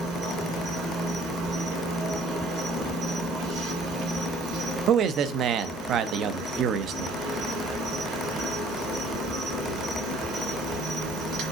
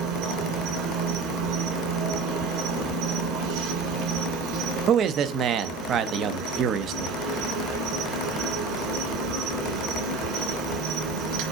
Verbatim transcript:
Who is this man? Cried the other, furiously.